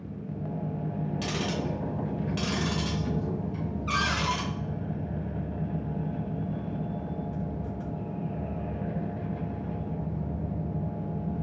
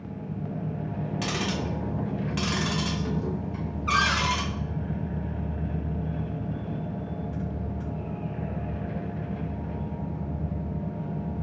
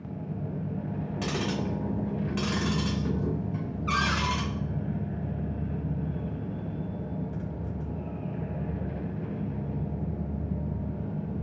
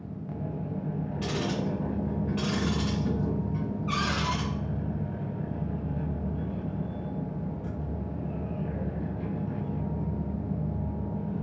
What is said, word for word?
(no speech)